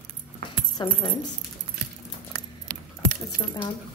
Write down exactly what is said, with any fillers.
some twins. That's not bad.